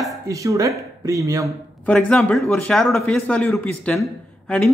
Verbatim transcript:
issued at premium. For example, ஒரு ஷேரோட face value rupees ten and